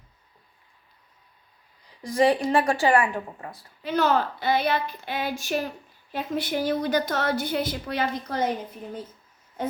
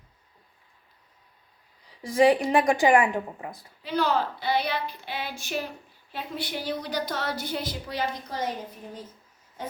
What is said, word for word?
Z innego challenge'u po prostu. No, jak e, dzisiaj, jak mi się nie uda, to dzisiaj się pojawi kolejny filmik